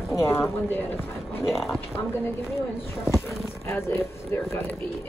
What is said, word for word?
Yeah. One day at a time. Okay. Yeah. I'm gonna give you instructions as if they're gonna be